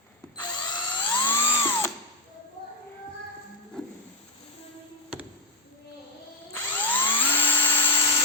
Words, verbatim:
(no speech)